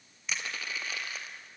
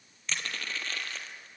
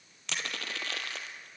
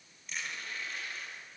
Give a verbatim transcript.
(no speech)